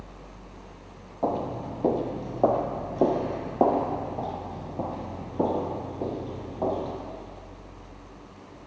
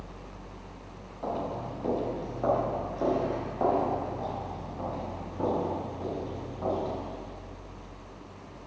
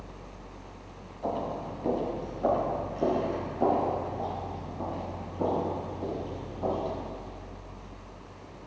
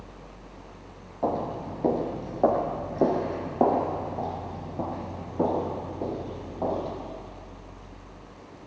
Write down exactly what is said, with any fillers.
(no speech)